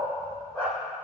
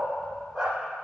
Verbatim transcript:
(no speech)